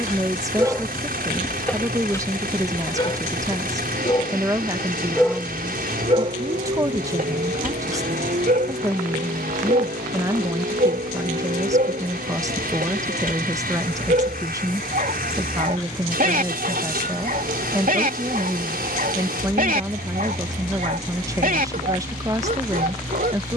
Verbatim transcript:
Modes virtually quickly, probably wishing to put his mask to the test, when the row happened to be wrong. They moved toward each other unconsciously, as though moving like me, and I'm going to keep Cottontail speaking across the floor to carry his threat into execution, said Polly lifting up her head from her chair, and oh dear me, then flinging down the pile of books in her lap on a chair, she rushed across the room and flew